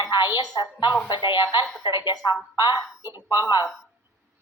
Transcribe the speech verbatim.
air serta memberdayakan pekerja sampah informal.